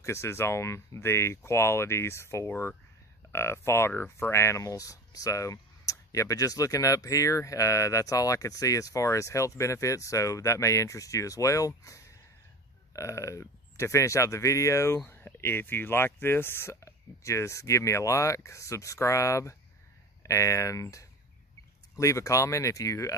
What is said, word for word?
focuses on the qualities for uh, fodder for animals. So yeah, but just looking up here, uh, that's all I could see as far as health benefits, so that may interest you as well. Uh, to finish out the video, if you like this, just give me a like, subscribe, and leave a comment if you